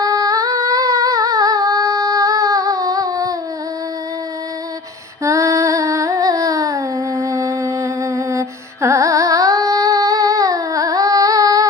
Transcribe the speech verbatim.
ആ